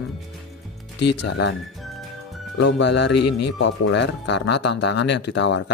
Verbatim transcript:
di jalan. Lomba lari ini populer karena tantangan yang ditawarkan